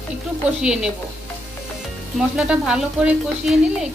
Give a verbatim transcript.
একটু কষিয়ে নেব। মশলাটা ভালো করে কষিয়ে নিলে